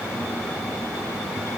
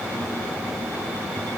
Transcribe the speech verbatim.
(no speech)